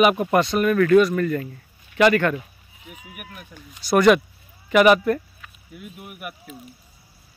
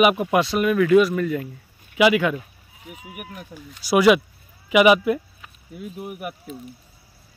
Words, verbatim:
आपको पर्सनल में वीडियोस मिल जाएंगे। क्या दिखा रहे हो? ये सोजत नस्ल है। सोजत क्या दांत पे? ये भी दो दांत पे होगी।